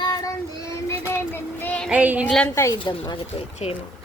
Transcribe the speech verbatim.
ఇంట్లంతా ఇద్దాం అది చేయము.